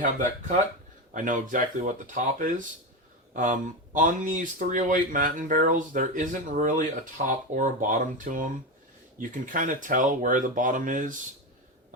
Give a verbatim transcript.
have that cut. I know exactly what the top is. Um, on these three oh eight matin barrels, there isn't really a top or a bottom to them. You can kind of tell where the bottom is.